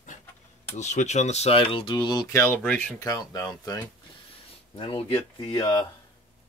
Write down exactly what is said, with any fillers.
little switch on the side. It'll do a little calibration countdown thing. And then we'll get the uh,